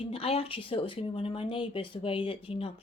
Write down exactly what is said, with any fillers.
I actually thought it was going to be one of my neighbours, the way that, you know,